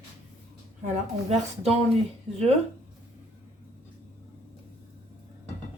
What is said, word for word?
Voilà, on verse dans les œufs.